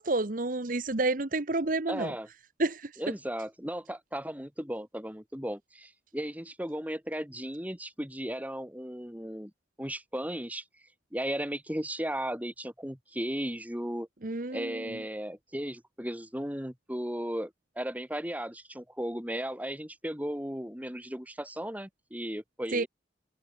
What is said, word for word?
gostoso, não isso daí não tem problema não. É, exato. Não, ta estava muito bom, estava muito bom. E aí a gente pegou uma entradinha, tipo de era um uns pães, e aí era meio que recheado, aí tinha com queijo, Hum. eh, queijo com presunto, era bem variado, acho que tinha um cogumelo. Aí a gente pegou o menu de degustação, né, que Sim. foi